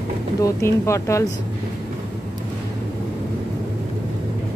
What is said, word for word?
दो तीन बॉटल्स